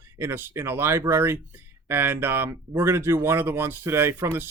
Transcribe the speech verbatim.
in a, in a library. And um, we're going to do one of the ones today from the